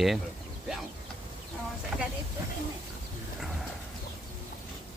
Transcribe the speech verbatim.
Yeah.